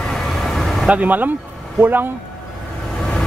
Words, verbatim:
Tadi malam pulang